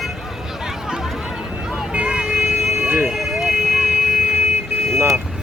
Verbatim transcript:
জি না